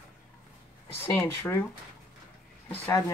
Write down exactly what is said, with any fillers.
staying true. It's sad